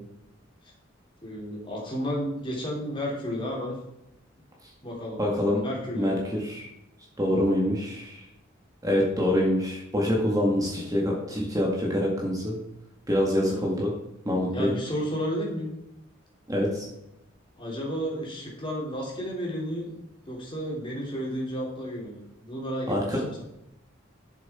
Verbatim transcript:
Ee, aklımdan geçen Merkür'dü ama bakalım. Bakalım Merkür. Merkür doğru muymuş? Evet doğruymuş. Boşa kullandınız çift cevap, çift cevap joker hakkınızı. Biraz yazık oldu Mahmut Bey. Yani bir soru sorabilir miyim? Evet. Acaba şıklar rastgele mi eleniyor yoksa benim söylediğim cevaplar göre mi? Bunu merak Arka... ettim.